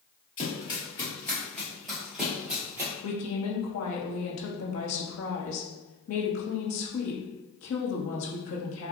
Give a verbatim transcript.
We came in quietly and took them by surprise, made a clean sweep, killed the ones we couldn't catch.